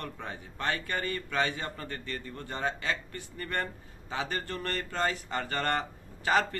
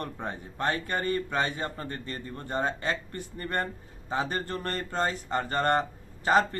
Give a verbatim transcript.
প্রাইজে পাইকারি প্রাইজে আপনাদের দিয়ে দিব। যারা এক পিস নেবেন তাদের জন্য এই প্রাইস, আর যারা চার পিস